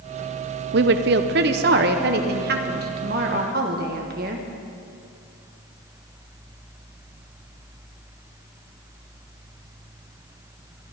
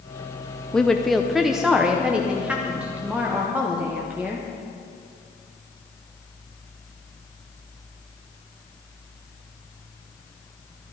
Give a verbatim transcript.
We would feel pretty sorry if anything happened to mar our holiday up here."